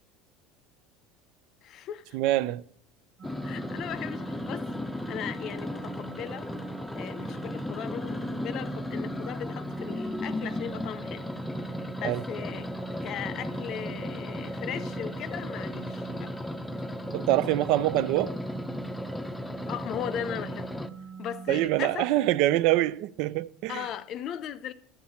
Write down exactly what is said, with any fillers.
اشمعنى؟ انا ما بحبش. بص، انا يعني متقبله، آه، مش كل الخضار، بس متقبله الخ- ان الخضار بيتحط في الاكل عشان يبقى طعمه حلو. حلو. بس آه، كاكل آه، فريش وكده معليش، لا. طب تعرفي مطعم موقع اللواء؟ اه، ما هو ده اللي انا بحبه، بس طيب انا للاسف. جميل قوي. اه، النودلز